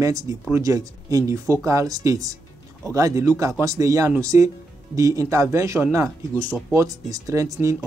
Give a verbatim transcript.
the project in the focal states. Oga De Luca consider yarn say the intervention now e go support the strengthening of